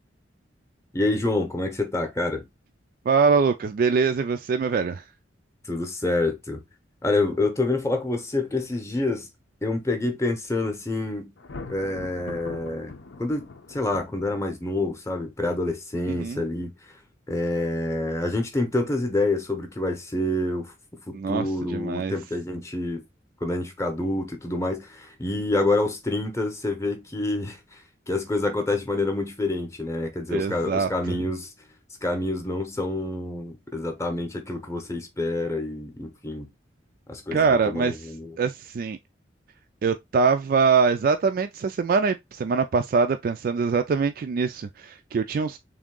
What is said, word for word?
E aí, João, como é que você tá, cara? Fala, Lucas. Beleza, e você, meu velho? Tudo certo. Cara, eu, eu tô vindo falar com você porque esses dias eu me peguei pensando assim, é, quando, sei lá, quando eu era mais novo, sabe, pré-adolescência Uhum. ali, é, a gente tem tantas ideias sobre o que vai ser o, f- o Nossa, futuro, o tempo que a demais. gente, quando a gente ficar adulto e tudo mais, e agora aos trinta você vê que, que as coisas acontecem de maneira muito diferente, né? Quer dizer, os, ca- os Exato. caminhos os caminhos não são exatamente aquilo que você espera e, enfim, as coisas vão Cara, tomando um mas rumo. assim, eu tava exatamente essa semana, e semana passada, pensando exatamente nisso, que eu tinha uns